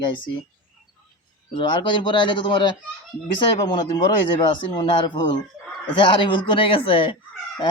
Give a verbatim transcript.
গাইছি আর কদিন পরে আইলে তো তোমার বিচারে পাবো না, তুমি বড় হয়ে যাবে। আসিন মনে আর ফুল আরে ফুল কোনে গেছে